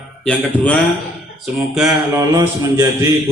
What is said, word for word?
Yang kedua, semoga lolos menjadi